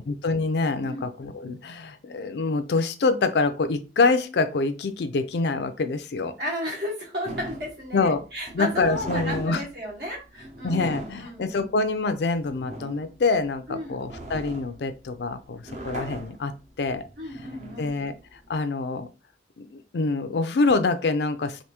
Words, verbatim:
ほんとにね、なんかこう、え、もう年取ったからこういっかいしかこう行き来できないわけですよ。ああ、そうなんですね。そう、だま、そからその方が楽ですよね。うんうんね、で、うん。そこに、ま、全部まとめて、なんかこううん。ふたりのベッドがこうそこら辺にあって、うんうんうん。で、あの、ううん、お風呂だけなんかす